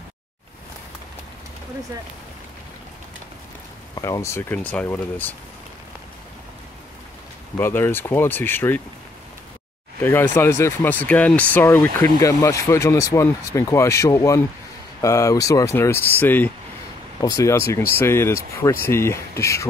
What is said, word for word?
What is it? I honestly couldn't tell you what it is. But there is Quality Street. Okay guys, that is it from us again. Sorry we couldn't get much footage on this one. It's been quite a short one. Uh, we saw everything there is to see. Obviously, as you can see, it is pretty destroyed.